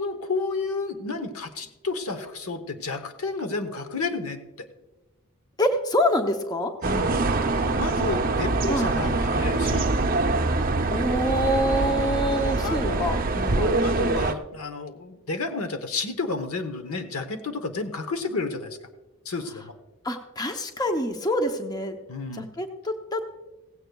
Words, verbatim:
こういう何カチッとした服装って弱点が全部隠れるねって。え、そうなんですか？まず劣等さが隠れるし、おー、そうか。あとはあのでかくなっちゃった尻とかも全部ね、ジャケットとか全部隠してくれるじゃないですか、スーツでも。あ、確かにそうですね。ジャうん。ケットだ